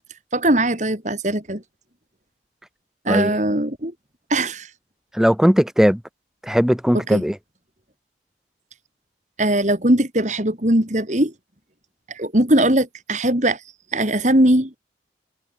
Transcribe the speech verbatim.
فكر معايا طيب في أسئلة كده. طيب، أه... لو كنت كتاب تحب تكون كتاب اوكي. ايه؟ أه لو كنت كتاب احب اكون كتاب ايه؟ ممكن اقول لك احب اسمي